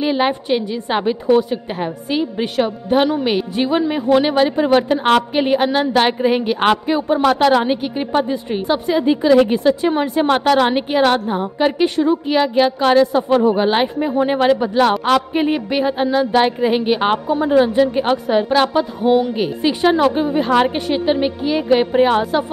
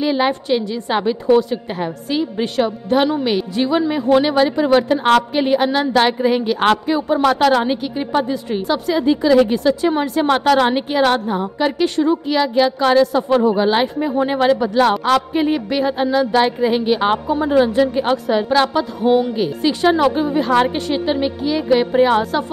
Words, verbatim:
लिए life changing साबित हो सकता है। सी वृषभ धनु में जीवन में होने वाले परिवर्तन आपके लिए आनंददायक रहेंगे। आपके ऊपर माता रानी की कृपा दृष्टि सबसे अधिक रहेगी। सच्चे मन से माता रानी की आराधना करके शुरू किया गया कार्य सफल होगा। लाइफ में होने वाले बदलाव आपके लिए बेहद आनंददायक रहेंगे। आपको मनोरंजन के अवसर प्राप्त होंगे। शिक्षा, नौकरी, व्यवहार के क्षेत्र में किए गए प्रयास सफल